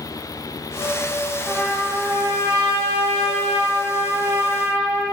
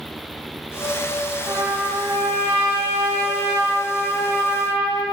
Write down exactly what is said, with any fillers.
(no speech)